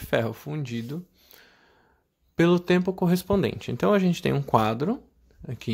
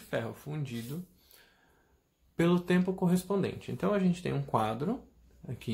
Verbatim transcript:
ferro fundido pelo tempo correspondente. Então, a gente tem um quadro aqui